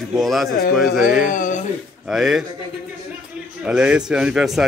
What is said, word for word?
De bolar essas coisas aí. Aí. Olha esse aniversário.